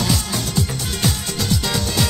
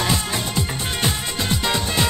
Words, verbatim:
(no speech)